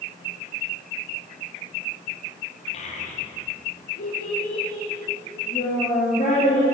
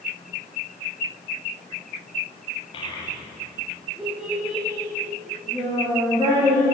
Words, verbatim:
You're right.